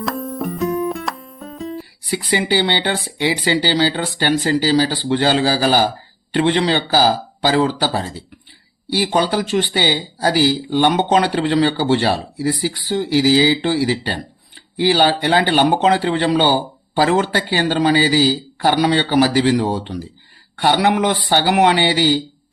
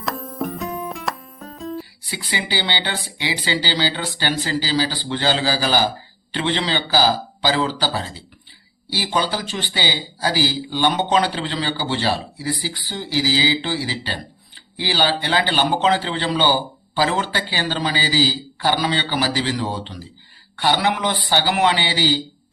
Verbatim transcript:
Six centimetres eight centimetres ten centimetres భుజాలుగా గల త్రిభుజం యొక్క పరివృత్త పరిధి. ఈ కొలతలు చూస్తే అది లంబకోణ త్రిభుజం యొక్క భుజాలు. ఇది సిక్స్, ఇది ఎయిట్, ఇది టెన్. ఈ ఇలాంటి లంబకోణ త్రిభుజంలో పరివృత్త కేంద్రం అనేది కర్ణం యొక్క మధ్య బిందువు అవుతుంది. కర్ణంలో సగము అనేది